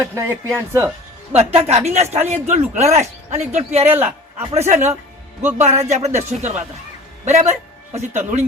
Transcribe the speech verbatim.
એક પેન્ટ છે બધા કાઢીને ખાલી એક જોડ લુકડા રાખ અને એક જોડ પહેરેલા આપણે છે ને ગોગ મહારાજ આપણે દર્શન કરવા હતા બરાબર પછી તંદુરી